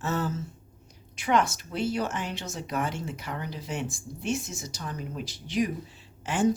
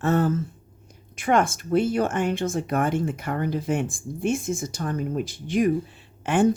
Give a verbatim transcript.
Um, trust, we, your angels, are guiding the current events. This is a time in which you and